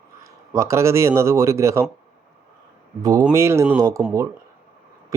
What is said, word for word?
വക്രഗതി എന്നത് ഒരു ഗ്രഹം ഭൂമിയിൽ നിന്ന് നോക്കുമ്പോൾ